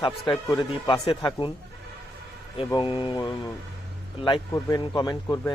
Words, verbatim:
Subscribe করে দিয়ে পাশে থাকুন এবং লাইক করবেন, কমেন্ট করবেন।